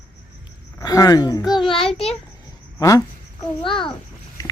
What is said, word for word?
હા